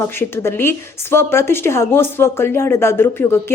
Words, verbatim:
ಕ್ಷೇತ್ರದಲ್ಲಿ ಸ್ವಪ್ರತಿಷ್ಠೆ ಹಾಗೂ ಸ್ವ ಕಲ್ಯಾಣದ ದುರುಪಯೋಗಕ್ಕೆ